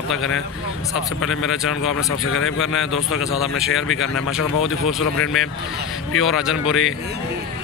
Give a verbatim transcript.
करें। सबसे पहले मेरे चैनल को आपने सब्सक्राइब करना है, दोस्तों के साथ आपने शेयर भी करना है। माशाल्लाह बहुत ही खूबसूरत प्रिंट में प्योर राजनपुरी